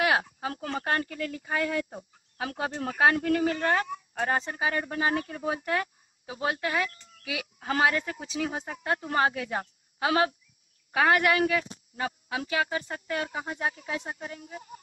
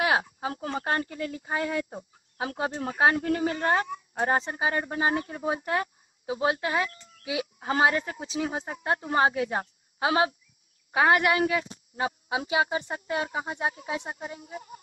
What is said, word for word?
हमको मकान के लिए लिखाए है, तो हमको अभी मकान भी नहीं मिल रहा है। और राशन कार्ड बनाने के लिए बोलते हैं तो बोलते हैं कि हमारे से कुछ नहीं हो सकता, तुम आगे जाओ। हम अब कहाँ जाएंगे, न हम क्या कर सकते हैं और कहाँ जाके कैसा करेंगे।